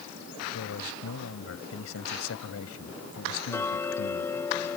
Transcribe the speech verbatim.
There was no longer any sense of separation. It was still between.